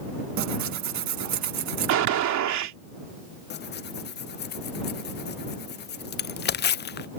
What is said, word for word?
(no speech)